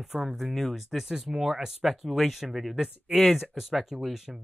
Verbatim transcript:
confirm the news. This is more a speculation video. This is a speculation video.